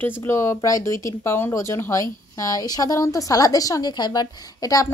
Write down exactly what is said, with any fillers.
লেটুসগুলো প্রায় দুই তিন পাউন্ড ওজন হয়। সাধারণত সালাদের সঙ্গে খায়, বাট এটা আপনার